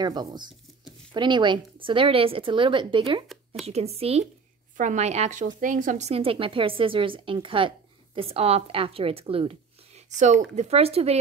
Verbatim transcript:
air bubbles. But anyway, so there it is. It's a little bit bigger, as you can see, from my actual thing. So I'm just going to take my pair of scissors and cut this off after it's glued. So the first two videos